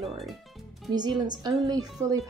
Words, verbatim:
glory. New Zealand's only fully